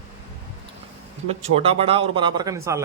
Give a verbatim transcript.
इसमें छोटा बड़ा और बराबर का निशान